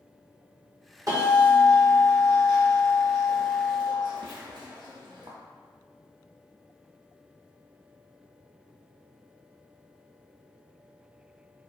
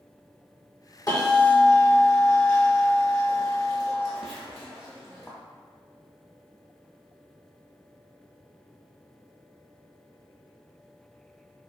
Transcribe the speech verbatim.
(no speech)